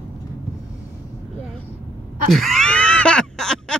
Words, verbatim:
Yes. Uh